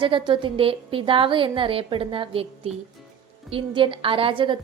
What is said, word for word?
അരാജകത്വത്തിന്റെ പിതാവ് എന്നറിയപ്പെടുന്ന വ്യക്തി, ഇന്ത്യൻ അരാജകത്വ